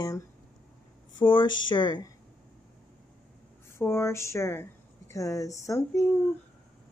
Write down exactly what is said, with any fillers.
For sure. For sure. Because something